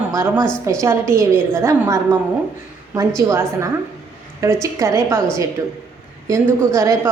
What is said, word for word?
మర్మ speciality వేరు కదా, మర్మము మంచి వాసన. ఇక్కడ వచ్చి కరేపాకు చెట్టు. ఎందుకు కరేపాకు